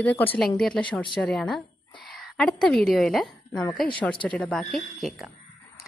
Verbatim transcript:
ഇത് കുറച്ച് ലെങ്തി ആയിട്ടുള്ള ഷോർട്ട് സ്റ്റോറിയാണ്. അടുത്ത വീഡിയോയിൽ നമുക്ക് ഈ ഷോർട്ട് സ്റ്റോറിയുടെ ബാക്കി കേൾക്കാം.